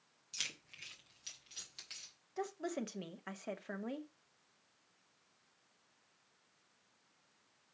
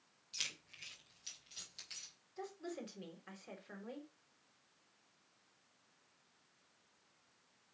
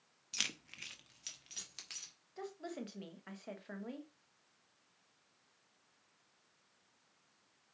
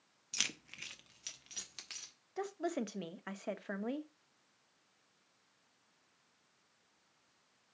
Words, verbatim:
Just listen to me, I said firmly.